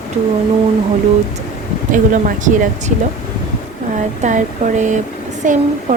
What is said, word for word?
একটু নুন হলুদ এগুলো মাখিয়ে রাখছিল। আর তারপরে সেম